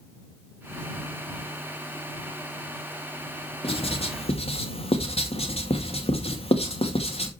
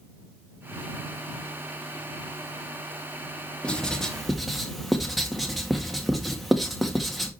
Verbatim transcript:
(no speech)